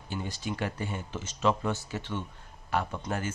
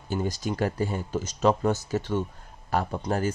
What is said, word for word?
investing करते हैं तो स्टॉप लॉस के थ्रू आप अपना रिस्क